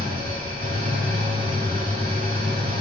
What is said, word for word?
(no speech)